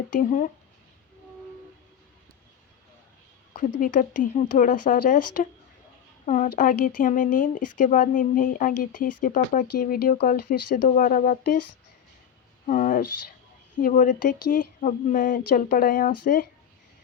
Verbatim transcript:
लेती हूँ, खुद भी करती हूँ थोड़ा सा रेस्ट। और आ गई थी हमें नींद। इसके बाद नींद में आ गई थी इसके पापा की वीडियो कॉल फिर से दोबारा वापस, और ये बोल रहे थे कि अब मैं चल पड़ा यहाँ से,